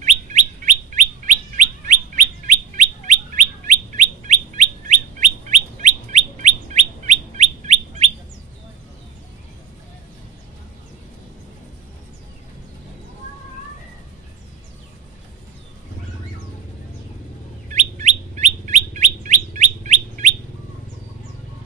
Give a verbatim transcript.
(no speech)